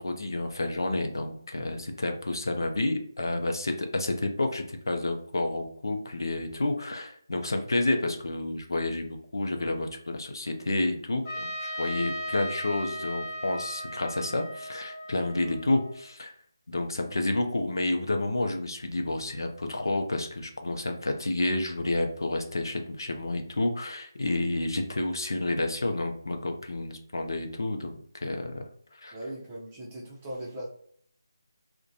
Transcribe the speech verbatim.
vendredi en fin de journée. Donc, euh, c'était un peu ça ma vie. Euh, bah, c'était- à cette époque, j'étais pas encore en couple et, tout. Donc, ça me plaisait parce que je voyageais beaucoup, j'avais la voiture de la société et tout. Donc, je voyais plein de choses en France grâce à ça, plein de villes et tout. Donc, ça me plaisait beaucoup. Mais au bout d'un moment, je me suis dit, bon, c'est un peu trop parce que je commençais à me fatiguer, je voulais un peu rester chez, chez moi et tout. Et j'étais aussi en relation, donc ma copine se plaignait et tout. Donc, euh, Ah oui, comme tu étais tout le temps en déplacement.